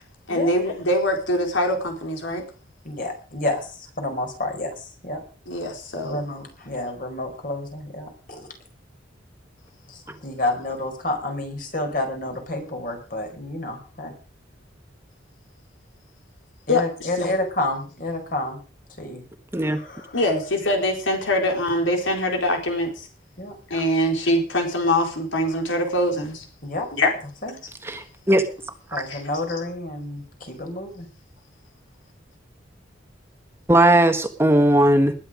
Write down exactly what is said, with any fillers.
And they they work through the title companies, right? Yeah. Yes. For the most part, yes. Yeah. Yes. So remote. Yeah. Remote closing. Yeah. You gotta know those. Con- I mean, you still gotta know the paperwork, but you know that. Yeah. It'll, it'll, it'll come. It'll come to you. Yeah. Yeah. She said they sent her the um they sent her the documents. Yeah. And she prints them off and brings them to the closings. Yeah. Yeah. That's it. Yes. As a notary and keep it moving. Class on